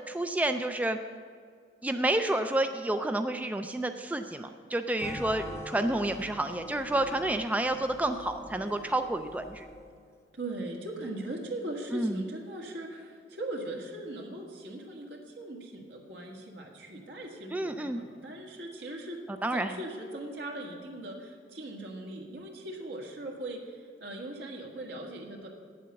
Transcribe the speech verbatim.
出现就是也没准儿说有可能会是一种新的刺激嘛，就对于说传统影视行业，就是说传统影视行业要做得更好，才能够超过于短剧。对，就感觉这个事情嗯。真的是其实我觉得是能够形成一个竞品的关系吧，取代其实不嗯嗯。太可能，但是其实是哦，当然。增确实增加了一定的竞争力。因为其实我是会呃，因为现在也会了解一些短